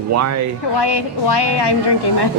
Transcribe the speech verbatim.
Why? Why? Why I'm drinking, man?